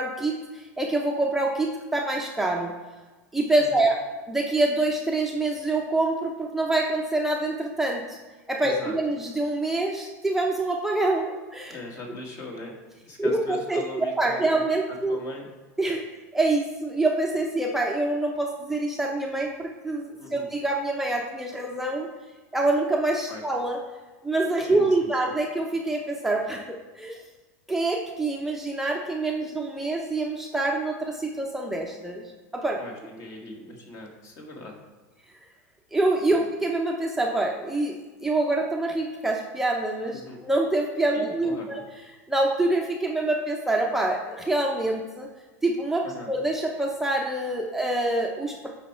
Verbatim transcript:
o kit, é que eu vou comprar o kit que está mais caro. E pensei, daqui a dois, três meses eu compro, porque não vai acontecer nada entretanto. É pá, em menos de um mês tivemos um apagão. É, já te deixou, né? Se caso tivesse falado ali realmente à tua mãe. É isso. E eu pensei assim, epá, eu não posso dizer isto à minha mãe, porque se eu digo à minha mãe, ah, tinhas razão, ela nunca mais se fala. Mas a realidade é que eu fiquei a pensar, quem é que ia imaginar que em menos de um mês íamos estar noutra situação destas? Opa, mas ninguém iria imaginar, isso é verdade. Eu, eu fiquei mesmo a pensar, pá, e eu agora estou-me a rir porque acho piada, mas uhum. não teve piada nenhuma. Claro. Na altura eu fiquei mesmo a pensar, opá, realmente, tipo, uma pessoa uhum. deixa passar uh, uh, os